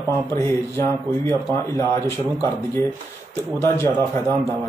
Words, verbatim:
ਆਪਾਂ ਪਰਹੇਜ਼ ਜਾਂ ਕੋਈ ਵੀ ਆਪਾਂ ਇਲਾਜ ਸ਼ੁਰੂ ਕਰ ਦਈਏ ਤੇ ਉਹਦਾ ਜ਼ਿਆਦਾ ਫਾਇਦਾ ਹੁੰਦਾ ਵਾ।